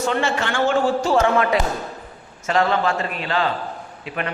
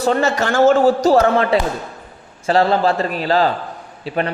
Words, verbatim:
சொன்ன கனவோடு ஒத்து வரமாட்டேங்குது. சிலர்லாம் பார்த்துருக்கீங்களா? இப்போ நம்ம